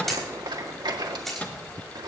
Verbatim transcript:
(no speech)